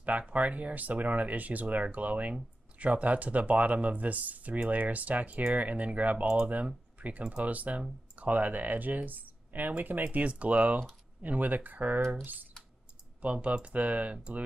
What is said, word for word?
back part here so we don't have issues with our glowing. Drop that to the bottom of this three layer stack here and then grab all of them, pre-compose them, call that the edges, and we can make these glow. And with the curves, bump up the blue